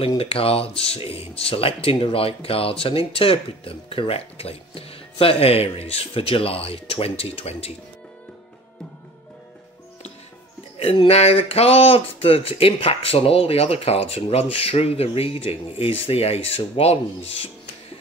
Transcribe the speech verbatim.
the cards, in selecting the right cards and interpret them correctly. For Aries for July twenty twenty. Now the card that impacts on all the other cards and runs through the reading is the Ace of Wands.